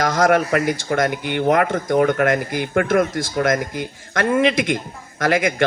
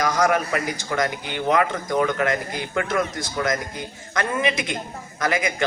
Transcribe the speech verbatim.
ఆహారాలు పండించుకోవడానికి, water తోడుకోవడానికి, petrol తీసుకోవడానికి, అన్నిటికీ అలాగే